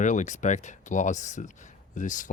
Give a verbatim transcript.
really expect to lose this fight.